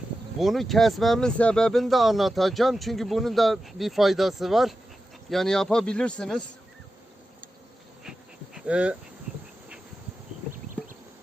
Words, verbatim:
Bunu kesmemin sebebini de anlatacağım. Çünkü bunun da bir faydası var. Yani yapabilirsiniz. Ee,